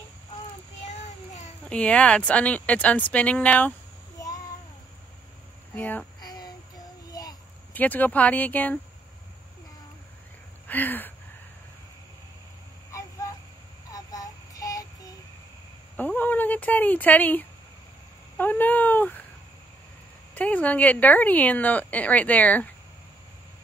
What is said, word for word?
Yeah, it's un it's unspinning now. Yeah. Yeah. I don't do yet. Do you have to go potty again? No. I bought, I bought Teddy. Oh, look at Teddy, Teddy. Oh no, Teddy's gonna get dirty in the right there.